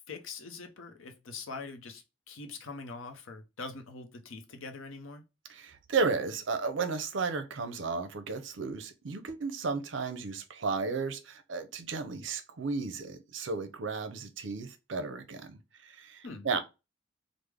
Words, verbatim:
fix a zipper if the slider just keeps coming off or doesn't hold the teeth together anymore? There is. Uh, when a slider comes off or gets loose, you can sometimes use pliers uh, to gently squeeze it so it grabs the teeth better again. Hmm. Now,